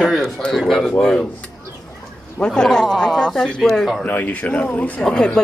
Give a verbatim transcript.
Curious, I got a deal. I thought, I thought that's where. No, you should have, Lisa. Okay, but